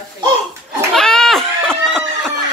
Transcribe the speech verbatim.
Oh!